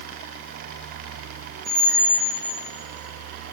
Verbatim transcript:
(no speech)